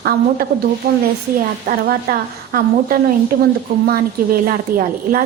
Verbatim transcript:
ఆ మూటకు ధూపం వేసి ఆ తర్వాత ఆ మూటను ఇంటి ముందు గుమ్మానికి వేలాడదీయాలి. ఇలా